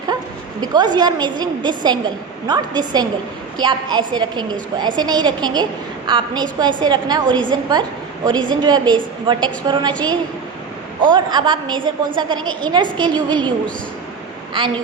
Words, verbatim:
Because you are measuring this angle not this angle, कि आप ऐसे रखेंगे, इसको ऐसे नहीं रखेंगे, आपने इसको ऐसे रखना है ओरिजिन पर, ओरिजिन जो है बेस वर्टेक्स पर होना चाहिए। और अब आप मेज़र कौन सा करेंगे, inner scale you will use and